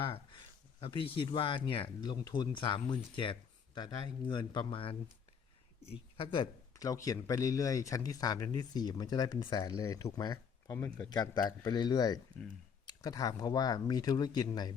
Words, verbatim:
แล้วพี่คิดว่าเนี่ยลงทุน สามหมื่นเจ็ดพัน แต่ได้เงินประมาณอีกถ้าเกิดเราเขียนไปเรื่อยๆชั้นที่สามชั้นที่สี่มันจะได้เป็นแสนเลยถูกไหมเพราะมันเกิดการแตกไปเรื่อยๆก็ถามเขาว่ามีธุรกิจไหน